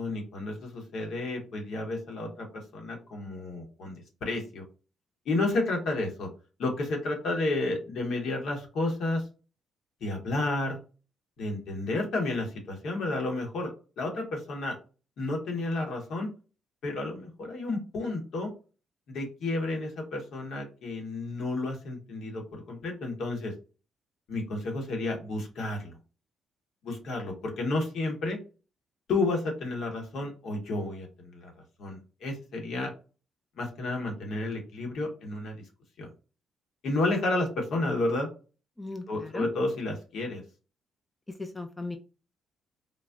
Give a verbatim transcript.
Y cuando eso sucede, pues, ya ves a la otra persona como con desprecio. Y no se trata de eso, lo que se trata de de mediar las cosas, de hablar, de entender también la situación, ¿verdad? A lo mejor la otra persona no tenía la razón, pero a lo mejor hay un punto de quiebre en esa persona que no lo has entendido por completo. Entonces, mi consejo sería buscarlo, buscarlo, porque no siempre tú vas a tener la razón o yo voy a tener la razón. Ese sería, más que nada, mantener el equilibrio en una discusión. Y no alejar a las personas, ¿verdad? Mm, So sobre claro. todo si las quieres. Y si son familia.